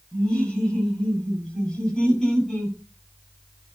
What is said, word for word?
(no speech)